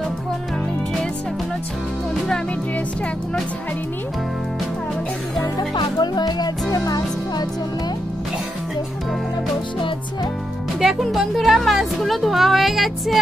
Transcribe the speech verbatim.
তখন আমি ড্রেস এখনো বন্ধুরা আমি ড্রেসটা এখনো ছাড়িনি। আর আমাদের বিড়ালটা পাগল হয়ে গেছে মাছ খাওয়ার জন্য, দেখুন ওখানে বসে আছে। দেখুন বন্ধুরা মাছগুলো ধোয়া হয়ে গেছে।